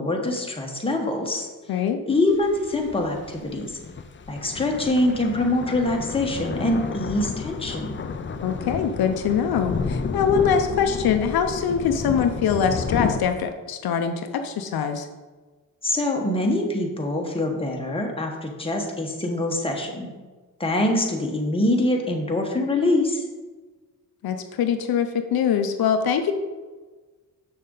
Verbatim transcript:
lower the stress levels. Right. Even simple activities like stretching can promote relaxation and ease tension. Okay, good to know. Now, one last question. How soon can someone feel less stressed after starting to exercise? So many people feel better after just a single session, thanks to the immediate endorphin release. That's pretty terrific news. Well, thank you